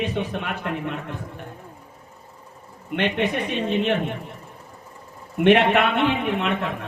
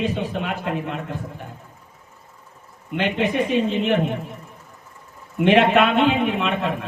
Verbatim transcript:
देश और समाज का निर्माण कर सकता है। मैं पेशे से इंजीनियर हूँ, मेरा काम ही है निर्माण करना।